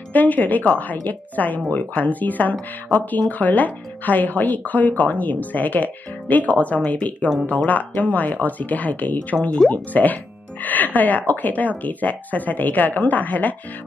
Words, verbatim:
跟住呢個係抑制霉菌滋生，我見佢咧係可以驅趕鹽蛇嘅，呢、這個我就未必用到啦，因為我自己係幾中意鹽蛇。係啊，屋企都有幾隻細細地㗎，咁但係咧